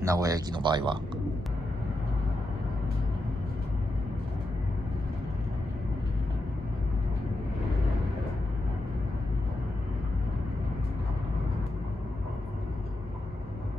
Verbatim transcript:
名古屋駅の場合は。